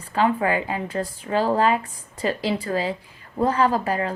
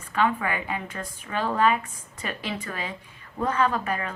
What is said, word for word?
discomfort and just relax to into it, we'll have a better